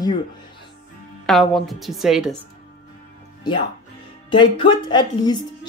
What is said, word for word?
you. I wanted to say this. Yeah, they could at least